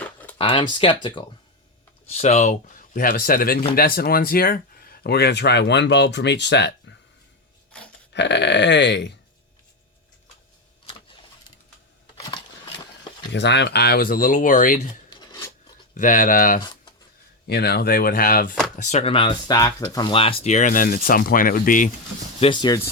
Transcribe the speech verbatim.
I'm skeptical. So we have a set of incandescent ones here, and we're going to try one bulb from each set. Hey! Because I I was a little worried that, uh, you know, they would have a certain amount of stock that from last year, and then at some point it would be this year.